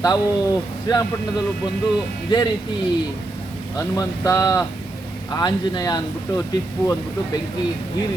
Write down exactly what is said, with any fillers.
ತಾವು ಶ್ರೀರಂಗಪಟ್ಟಣದಲ್ಲೂ ಬಂದು ಇದೇ ರೀತಿ ಹನುಮಂತ, ಆಂಜನೇಯ ಅಂದ್ಬಿಟ್ಟು, ಟಿಪ್ಪು ಅಂದ್ಬಿಟ್ಟು ಬೆಂಕಿ ಗೀರಿ